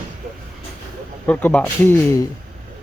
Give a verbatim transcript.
รถกระบะที่